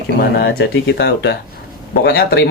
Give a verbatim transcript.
gimana. Hmm. Jadi kita udah pokoknya terima